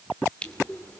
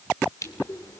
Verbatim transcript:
(no speech)